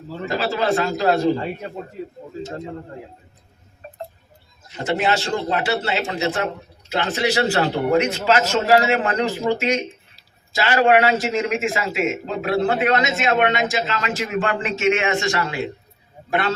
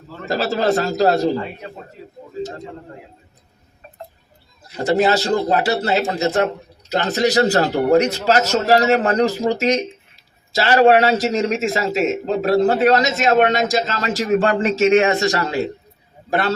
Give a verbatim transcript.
तेव्हा तुम्हाला सांगतो अजून आता मी हा श्लोक वाटत नाही पण त्याचा ट्रान्सलेशन सांगतो. वरीच पाच श्लोकांमध्ये मनुस्मृती चार वर्णांची निर्मिती सांगते व ब्रह्मदेवानेच या वर्णांच्या कामांची विभागणी केली आहे असं सांगणे.